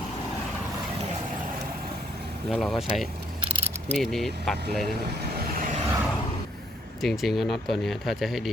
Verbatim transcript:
แล้วเราก็ใช้มีดนี้ตัดเลยนะครับจริงๆน็อตตัวนี้ถ้าจะให้ดี